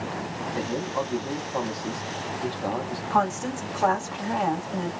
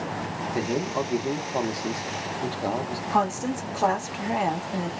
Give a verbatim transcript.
To him or to whom promises which God is... Constance clasped her hands in a